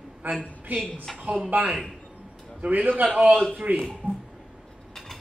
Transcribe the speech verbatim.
and pigs combined. So we look at all three.